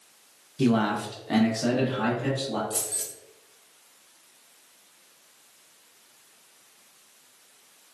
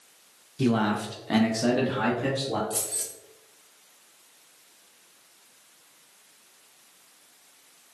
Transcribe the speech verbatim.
He laughed, an excited, high-pitched laugh.